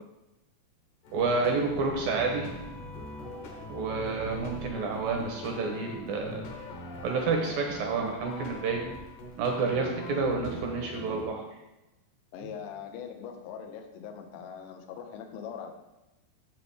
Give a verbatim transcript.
وهجيب الكروكس عادي، وممكن العوام السودا دي ولا فاكس فاكس عوام، احنا ممكن نبقى نأجر يخت كده وندخل نشوي جوه البحر. ما هي جاي لك بقى في حوار اليخت ده، ما انت انا مش هنروح هناك ندور على